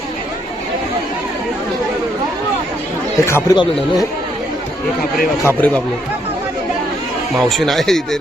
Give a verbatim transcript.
हे खापरी पापलेट आहे ना, हे खापरे खापरे पापलेट. मावशी नाही तिथे